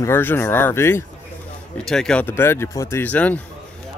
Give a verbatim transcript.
version or R V. You take out the bed, you put these in.